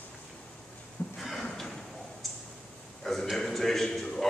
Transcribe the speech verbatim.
as an invitation to